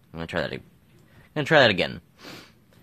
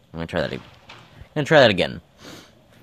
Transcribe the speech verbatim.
I'm gonna try that. I'm gonna try that again.